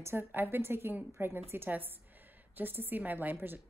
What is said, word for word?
I took, I've been taking pregnancy tests just to see my Lyme